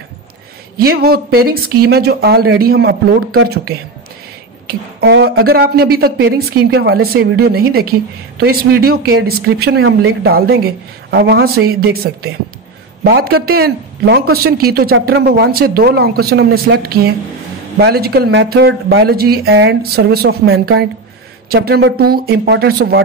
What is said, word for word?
ये वो pairing scheme है जो ऑलरेडी हम अपलोड कर चुके हैं। और अगर आपने अभी तक पेयरिंग स्कीम के हवाले से वीडियो नहीं देखी तो इस वीडियो के डिस्क्रिप्शन में हम लिंक डाल देंगे, आप वहां से देख सकते हैं। बात करते हैं लॉन्ग क्वेश्चन की, तो चैप्टर नंबर वन से दो लॉन्ग क्वेश्चन हमने सेलेक्ट किए हैं, biological method, biology and service of Mankind. Chapter number two, importance of